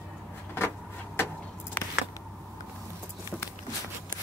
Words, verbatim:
(no speech)